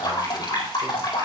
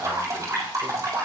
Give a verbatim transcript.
Thank you.